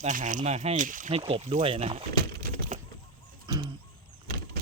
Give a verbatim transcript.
อาหารมาให้ให้กบด้วยนะฮะ